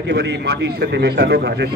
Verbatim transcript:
একেবারে মাটির সাথে মেশানো ঘাসের